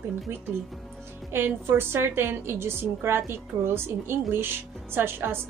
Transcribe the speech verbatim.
open quickly. And for certain idiosyncratic rules in English, such as